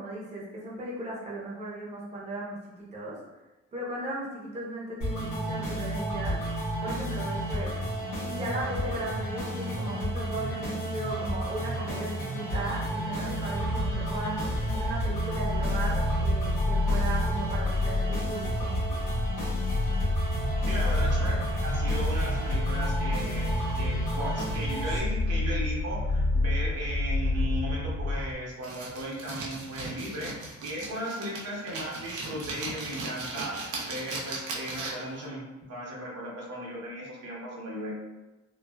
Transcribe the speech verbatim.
como dices, que son películas que a lo mejor vimos cuando éramos chiquitos, pero cuando éramos chiquitos no entendimos muchas referencias, por ejemplo, y ya la vez de grande tiene como mucho doble sentido, como una competencia y me parece que mejor una película de lugar que fuera como para entender el público. Mira, la verdad Shrek ha sido una de las películas que, que, que, yo, que yo elijo ver en un momento pues cuando estoy tan pues, libre, y es una de las películas que más disfruté y que me encanta ver, pues, eh, me recuerda mucho a mi infancia, me recuerda pues cuando yo tenía esos tiempos donde yo